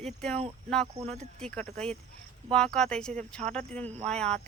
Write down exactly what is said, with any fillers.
जितने नाखून होते तिकट गए बाँका तो ऐसे जब छाटा तो माए आते